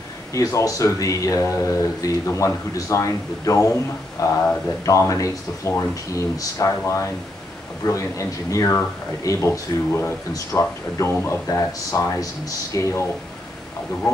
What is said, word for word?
He is also the, uh, the, the one who designed the dome uh, that dominates the Florentine skyline. A brilliant engineer, uh, able to uh, construct a dome of that size and scale. Uh, the